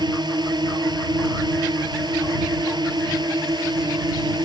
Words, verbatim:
(no speech)